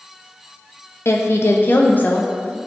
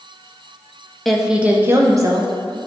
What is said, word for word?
If he did kill himself.